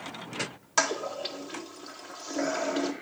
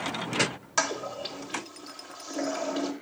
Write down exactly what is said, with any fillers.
(no speech)